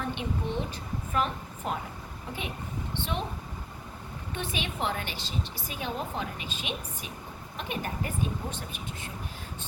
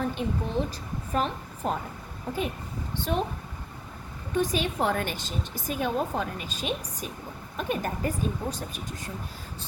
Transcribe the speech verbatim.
on import from foreign. Okay, so to save foreign exchange, इससे क्या हुआ, foreign exchange save हुआ. Okay, that is import substitution.